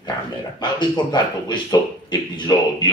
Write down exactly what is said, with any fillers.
Camera. Ma ho ricordato questo episodio